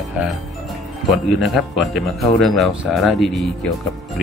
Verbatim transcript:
ก่อนอื่นนะครับก่อนจะมาเข้าเรื่องราวสาระดีๆเกี่ยวกับ